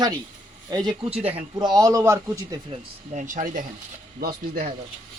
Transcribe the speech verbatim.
শাড়ি এই যে কুচি দেখেন পুরো অল ওভার কুচিতে ফ্রেন্ডস দেখেন শাড়ি দেখেন দশ পিস দেখা যাচ্ছে